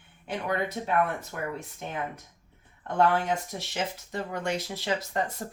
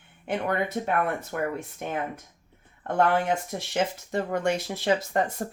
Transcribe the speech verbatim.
in order to balance where we stand, allowing us to shift the relationships that support